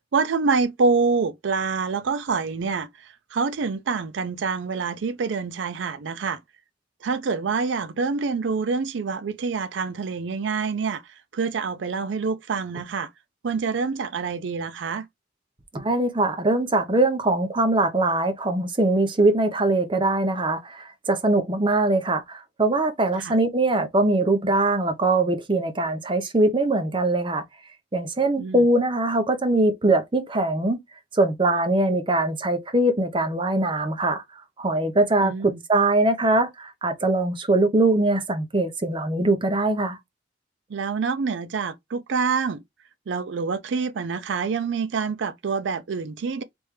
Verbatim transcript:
ว่าทำไมปูปลาแล้วก็หอยเนี่ยเขาถึงต่างกันจังเวลาที่ไปเดินชายหาดนะคะถ้าเกิดว่าอยากเริ่มเรียนรู้เรื่องชีววิทยาทางทะเลง่ายๆเนี่ยเพื่อจะเอาไปเล่าให้ลูกฟังนะคะควรจะเริ่มจากอะไรดีล่ะคะได้เลยค่ะเริ่มจากเรื่องของความหลากหลายของสิ่งมีชีวิตในทะเลก็ได้นะคะจะสนุกมากๆเลยค่ะเพราะว่าแต่ละชนิดค่ะเนี่ยก็มีรูปร่างแล้วก็วิธีในการใช้ชีวิตไม่เหมือนกันเลยค่ะอย่างเช่นอืมปูนะคะเขาก็จะมีเปลือกที่แข็งส่วนปลาเนี่ยมีการใช้ครีบในการว่ายน้ำค่ะหอยก็จะอืขุดทมรายนะคะอาจจะลองชวนลูกๆเนี่ยสังเกตสิ่งเหล่านี้ดูก็ได้ค่ะ แล้วนอกเหนือจากรูปร่างแล้วหรือว่าครีบอะนะคะยังมีการปรับตัวแบบอื่นที่